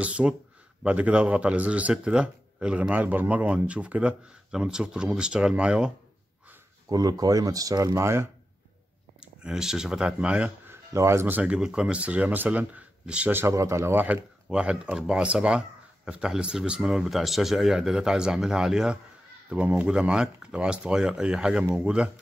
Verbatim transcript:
الصوت. بعد كده اضغط على زر ست ده الغي معايا البرمجه، وهنشوف كده زي ما انت شفت الريموت اشتغل معايا اهو، كل القوائم هتشتغل معايا، الشاشه فتحت معايا. لو عايز مثلا اجيب القائمه السريه مثلا للشاشه هضغط على واحد واحد اربعة سبعة، افتح لي السيرفيس مانوال بتاع الشاشه، اي اعدادات عايز اعملها عليها تبقى موجوده معاك. لو عايز تغير اي حاجه موجوده.